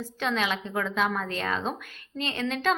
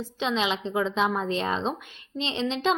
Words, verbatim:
Just ഒന്ന് ഇളക്കി കൊടുത്താൽ മതിയാകും. ഇനി എന്നിട്ട്